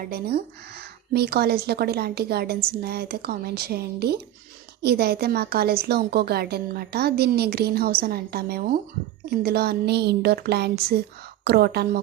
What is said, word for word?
Garden. మీ కాలేజ్లో కూడా ఇలాంటి గార్డెన్స్ ఉన్నాయో అయితే కామెంట్ చేయండి. ఇదైతే మా కాలేజ్లో ఇంకో గార్డెన్ అనమాట. దీన్ని గ్రీన్ హౌస్ అని అంటాం మేము. ఇందులో అన్ని ఇండోర్ ప్లాంట్స్, క్రోటాన్